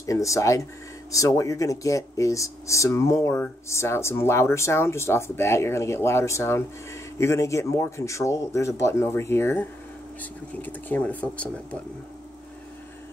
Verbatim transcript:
in the side. So what you're going to get is some more sound, some louder sound just off the bat. You're going to get louder sound. You're going to get more control. There's a button over here. Let's see if we can get the camera to focus on that button.